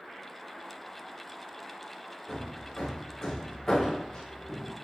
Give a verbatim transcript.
(no speech)